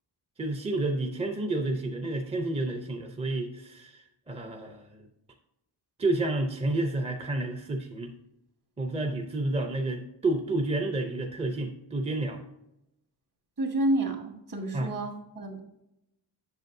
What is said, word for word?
就是性格，你天生就这个性格，那个天生就那个性格，所以呃，就像前些时还看了个视频，我不知道你知不知道那个杜杜鹃的一个特性，杜鹃鸟杜鹃鸟怎么啊。说？嗯